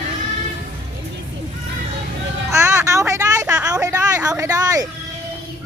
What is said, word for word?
อ่าเอาให้ได้ค่ะเอาให้ได้เอาให้ได้